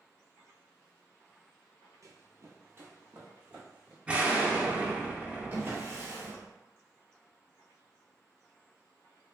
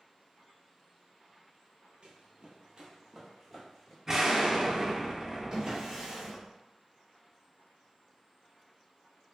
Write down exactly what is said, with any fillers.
(no speech)